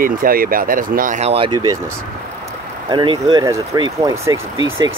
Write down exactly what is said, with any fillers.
Didn't tell you about. That is not how I do business. Underneath the hood has a three point six V six